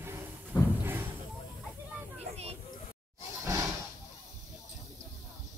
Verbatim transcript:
(no speech)